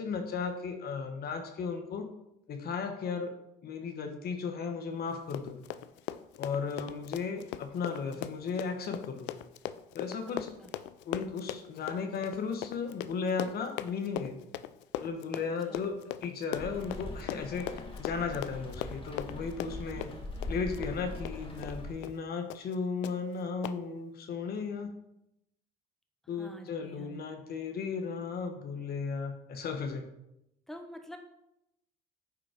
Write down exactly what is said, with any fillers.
नचा के अ, नाच के उनको दिखाया कि यार मेरी गलती जो है मुझे माफ़ कर दो और मुझे अपना लो या फिर मुझे एक्सेप्ट करो। तो ऐसा कुछ अच्छा। उन उस गाने का या फिर उस बुलैया का मीनिंग है। मतलब बुलैया जो टीचर है उनको ऐसे जाना जाता है उसके, तो वही तो उसमें लिरिक्स भी है ना कि मैं भी नाचूँ मनाऊँ सोहणिया, तू हाँ जी, हाँ चलूँ जी। ना तेरी राह बुलैया, ऐसा कुछ है। तो मतलब